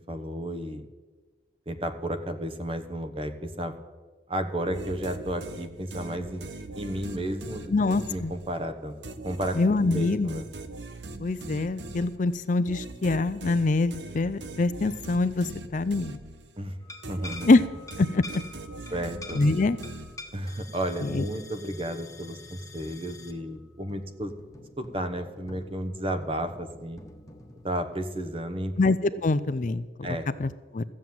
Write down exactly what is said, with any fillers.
falou e tentar pôr a cabeça mais no lugar e pensar, agora que eu já tô aqui, pensar mais em, em mim mesmo do que me Nossa, comparar tanto. Comparar meu comigo mesmo, amigo, né? pois é, tendo condição de esquiar na neve, pre- presta atenção onde você tá, menino. Certo. Né? Olha, muito obrigado pelos conselhos e por me discu- escutar, né? Foi meio que um desabafo, assim. Tava precisando e Mas é bom também colocar é, pra fora.